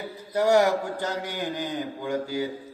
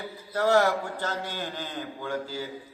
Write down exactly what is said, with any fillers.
तव पुच्छाने पुळते